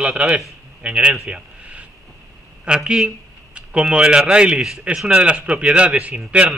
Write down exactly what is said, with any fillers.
otra vez en herencia. Aquí, como el array list es una de las propiedades internas